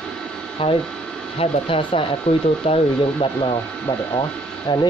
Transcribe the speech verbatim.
hai hai bật tha xa à quy tô tới dùng bật màu bật để ó à,